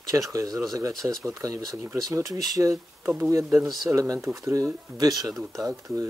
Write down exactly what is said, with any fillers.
Ciężko jest rozegrać całe spotkanie w wysokim pressingu. Oczywiście to był jeden z elementów, który wyszedł, tak? Który